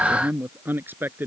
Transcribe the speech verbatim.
with him with unexpected